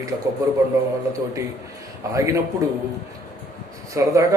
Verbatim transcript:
ఇట్లా కొబ్బరి బండం వాళ్ళతోటి ఆగినప్పుడు సరదాగా